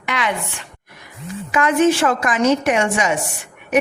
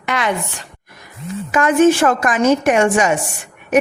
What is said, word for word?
as. Qazi Shawkani tells us